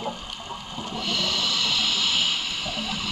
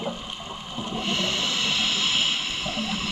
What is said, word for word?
(no speech)